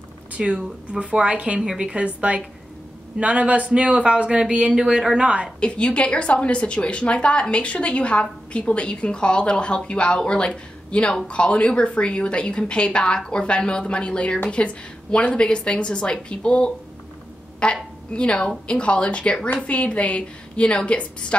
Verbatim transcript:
to before I came here, because like none of us knew if I was gonna be into it or not. If you get yourself into a situation like that, make sure that you have people that you can call that'll help you out, or like, you know, call an Uber for you that you can pay back, or Venmo the money later. Because one of the biggest things is like people at, you know, in college get roofied, they, you know, get stuck